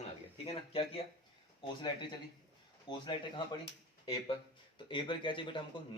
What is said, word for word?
आ गया, ठीक है ना। क्या किया, ओसिलेटरी चली, ओसिलेटरी कहाँ पड़ी, ए पर, तो ए पर क्या चाहिए बेटा हमको,